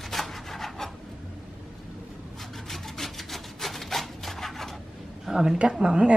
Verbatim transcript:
Rồi mình cắt mỏng ra.